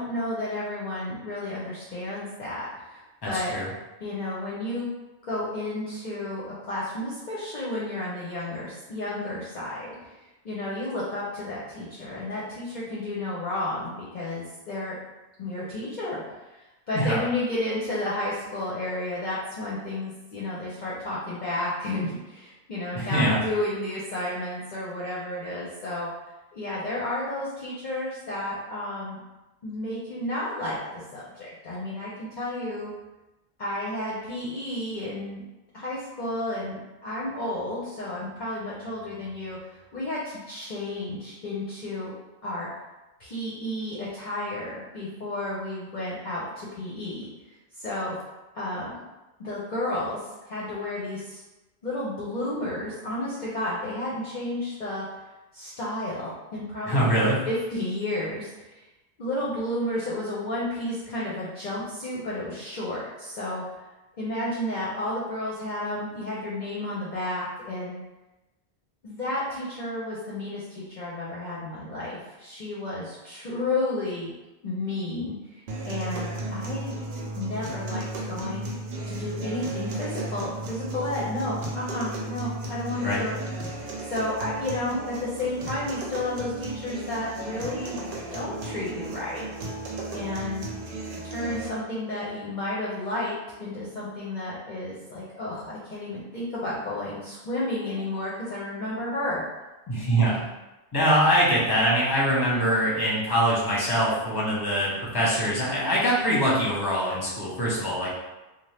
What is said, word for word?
don't know that everyone really understands that. That's But, true. you know, when you go into a classroom, especially when you're on the younger s- younger side, you know, you look up to that teacher and that teacher can do no wrong because they're your teacher. But then Yeah. when you get into the high school area, that's when things, you know, they start talking back and, you know, not Yeah. doing the assignments or whatever it is. So, yeah, there are those teachers that um, make you not like the subject. I mean, I can tell you, I had P E in high school and I'm old, so I'm probably much older than you. We had to change into our P E attire before we went out to P E. So, um, the girls had to wear these little bloomers. Honest to God, they hadn't changed the style in Oh, probably really? fifty years. Little bloomers, it was a one-piece kind of a jumpsuit, but it was short. So, imagine that, all the girls had them. You had your name on the back, and that teacher was the meanest teacher I've ever had in my life. She was truly mean, and I never liked going to do anything physical. Physical ed, no, uh-uh, no, I don't wanna do Right. it. So I, you know, at the same time, you still have those teachers that really don't treat you right and turn something that you might have liked into something that is like, oh, I can't even think about going swimming anymore because I remember her. Yeah. No, I get that. I mean, I remember in college myself, one of the professors, I, I got pretty lucky overall in school. First of all, like